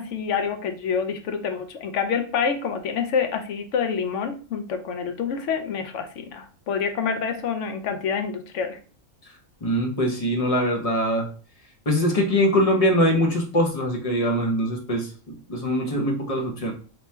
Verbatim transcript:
así algo que yo disfrute mucho. En cambio el pie, como tiene ese acidito del limón junto con el dulce, me fascina. Podría comer de eso ¿no? en cantidades industriales. Mm, pues sí, no, la verdad. Pues es que aquí en Colombia no hay muchos postres, así que digamos, entonces pues son muchas, muy pocas las opciones.